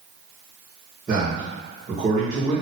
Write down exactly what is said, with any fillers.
That, according to